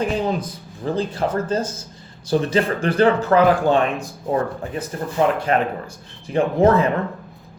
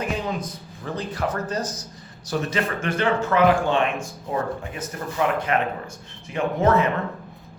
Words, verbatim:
I don't think anyone's really covered this. So the different there's different product lines, or I guess different product categories. So you got Warhammer,